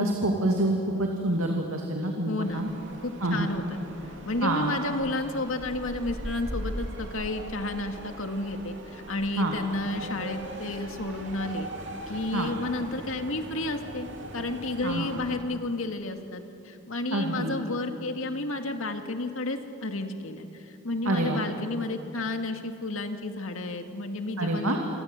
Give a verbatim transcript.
Focus देऊन खूपच सुंदर होत असेल ना हो ना. तुमचं काम? खूप हां, छान होतं. म्हणजे मी हां, माझ्या मुलांसोबत आणि माझ्या मिस्टरांसोबतच सकाळी चहा नाश्ता करून घेते आणि हां, त्यांना शाळेत ते सोडून आले, की हां, मग नंतर काय मी फ्री असते. कारण तिघंही हां. बाहेर निघून गेलेले असतात आणि अगदी. माझं वर्क एरिया मी माझ्या बाल्कनीकडेच अरेंज केलाय. म्हणजे अरे माझ्या वाह! बाल्कनीमध्ये छान अशी फुलांची झाडं आहेत. म्हणजे मी अरे जेव्हा वाह!